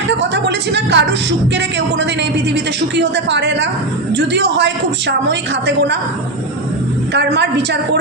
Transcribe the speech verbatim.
একটা কথা বলেছি না, কারোর সুখ কেড়ে কেউ কোনোদিন এই পৃথিবীতে সুখী হতে পারে না, যদিও হয় খুব সাময়িক হাতে গোনা। কার্মার বিচার করে